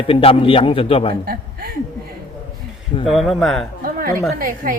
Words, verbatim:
เป็นดำเลี้ยงจนตัวบันแต่ว่ามามามามาในคนใดใคร